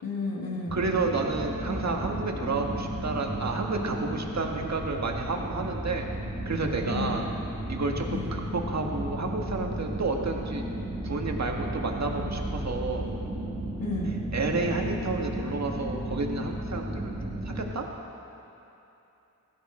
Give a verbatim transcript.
음. 그래서 나는 항상 '한국에 돌아가고 싶다.'라는 아 '한국에 가 보고 싶다.'는 생각을 많이 하고 하는데 그래서 내가 네. 이걸 쪼끔 극복하고 한국 사람들은 또 어떤지 부모님 말고 또 만나보고 싶어서 음. 엘에이 한인타운에 놀러 가서 거기 있는 한국 사람들을 좀 사귀었다?